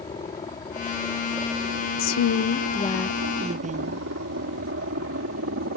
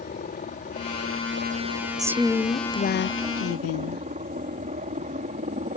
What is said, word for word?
Two left even.